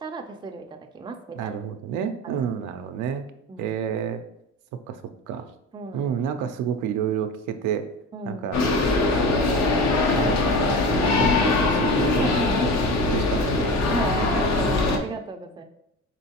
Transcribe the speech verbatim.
したら手数料いただきますみたいな。なるほどね。うん、なるほどね。うん、えー、そっかそっか。うん、うん、なんかすごくいろいろ聞けて、うん、なんか。